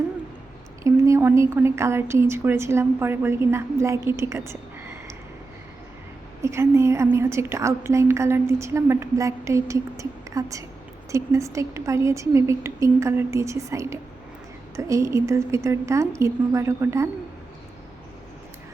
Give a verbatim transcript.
এমনি অনেক অনেক কালার চেঞ্জ করেছিলাম, পরে বলি কি না ব্ল্যাকই ঠিক আছে। এখানে আমি হচ্ছে একটু আউটলাইন কালার দিয়েছিলাম, বাট ব্ল্যাকটাই ঠিক ঠিক আছে। থিকনেসটা একটু বাড়িয়েছি, মেবি একটু পিঙ্ক কালার দিয়েছি সাইডে। তো এই ঈদ উল ফিতর ডান, ঈদ মুবারকও ডান।